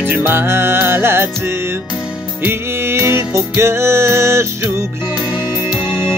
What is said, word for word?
du mal à dire, il faut que j'oublie.